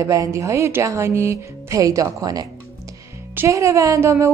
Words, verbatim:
بندی های جهانی پیدا کنه. چهره و اندام